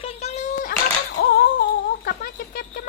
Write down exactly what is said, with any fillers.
เก่งจังเลยเอามาตั้งโอ้กลับมาเก็บเก็บเก็บ